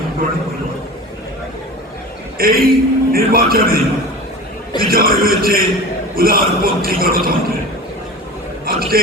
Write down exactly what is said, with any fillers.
এই নির্বাচনে বিজয় হয়েছে উদারপন্থী গণতন্ত্রে। আজকে